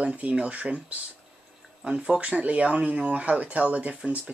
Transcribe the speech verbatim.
and female shrimps. Unfortunately, I only know how to tell the difference between